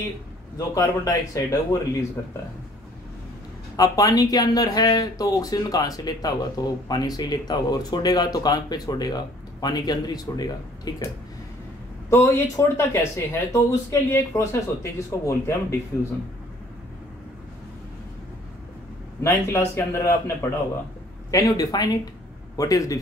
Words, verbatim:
जो carbon dioxide है वो रिलीज करता है। अब पानी के अंदर है तो ऑक्सीजन कहाँ से लेता होगा, तो पानी से ही लेता होगा, और छोड़ेगा तो कहाँ पे छोड़ेगा, पानी के अंदर ही छोड़ेगा। ठीक है, तो ये छोड़ता कैसे है, तो उसके लिए एक प्रोसेस होती है जिसको बोलते हैं हम डिफ्यूजन। नाइन्थ क्लास के अंदर आपने पढ़ा होगा। Can you define it, what is